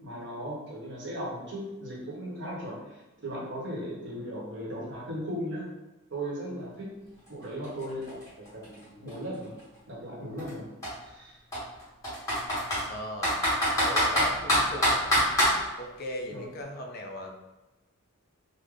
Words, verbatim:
mà nó kiểu như là dễ đọc một chút, dịch cũng khá là chuẩn, thì bạn có thể tìm hiểu về Đấu Phá Thương Khung nhé. Tôi rất là thích bộ đấy và tôi đọc phải tầm bốn lần rồi, đọc lại bốn lần rồi. Ờ, ok, vậy biết hôm nào